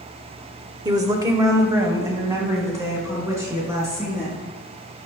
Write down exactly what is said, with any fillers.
He was looking round the room and remembering the day upon which he had last seen it.